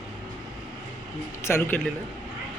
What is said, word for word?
चालू केलेलं आहे.